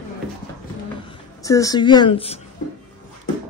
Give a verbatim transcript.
这是院子。